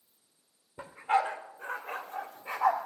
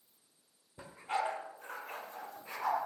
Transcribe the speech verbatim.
(no speech)